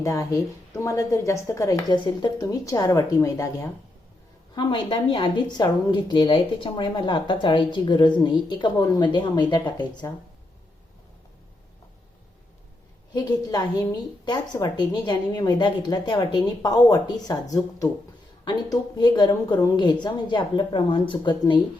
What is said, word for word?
मैदा आहे. तुम्हाला जर जास्त करायची असेल तर तुम्ही चार वाटी मैदा घ्या. हा मैदा मी आधीच चाळून घेतलेला आहे, त्याच्यामुळे मला आता चाळायची गरज नाही. एका बाउलमध्ये हा मैदा टाकायचा. हे घेतलं आहे मी त्याच वाटीने ज्याने मी मैदा घेतला त्या वाटीने पाव वाटी साजूक तूप, आणि तूप हे गरम करून घ्यायचं म्हणजे आपलं प्रमाण चुकत नाही.